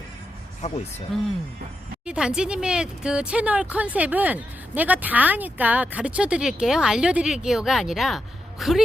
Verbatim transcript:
하고 있어요. 음. 이 단지님의 그 채널 컨셉은 내가 다 하니까 가르쳐 드릴게요, 알려 드릴게요가 아니라 우리